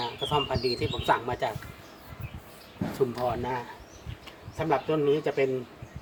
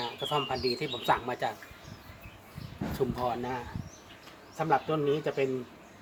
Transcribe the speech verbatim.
กระท่อมพันธุ์ดีที่ผมสั่งมาจากชุมพรนะสำหรับต้นนี้จะเป็น